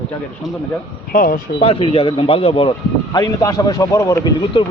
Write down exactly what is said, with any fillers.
জায়গাটা সুন্দর না জায়গা? হ্যাঁ পারফেক্ট জায়গা, একদম ভালো বড়। আর এমনি তো আশেপাশে সব বড় বড় বিল্ডিং, উত্তর